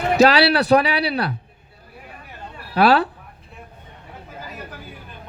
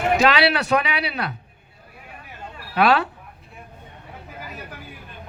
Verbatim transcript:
त्या आणि ना सोन्या आणि ना हा